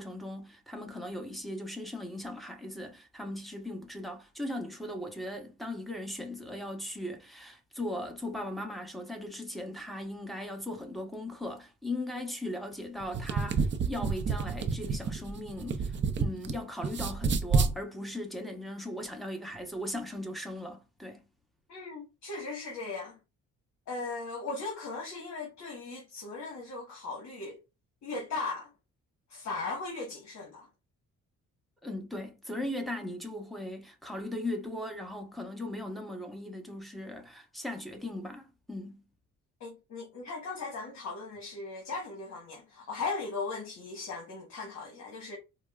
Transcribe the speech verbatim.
程中，他们可能有一些就深深的影响了孩子，他们其实并不知道。就像你说的，我觉得当一个人选择要去做做爸爸妈妈的时候，在这之前他应该要做很多功课，应该去了解到他要为将来这个小生命嗯要考虑到很多，而不是简简单单说我想要一个孩子，我想生就生了。对，嗯，确实是这样。呃，我觉得可能是因为对于责任的这个考虑越大，反而会越谨慎吧。嗯，对，责任越大，你就会考虑的越多，然后可能就没有那么容易的，就是下决定吧。嗯。哎，你你看，刚才咱们讨论的是家庭这方面，我还有一个问题想跟你探讨一下，就是